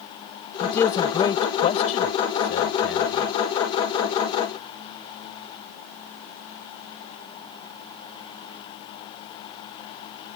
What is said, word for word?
It is a great question, said Kennedy.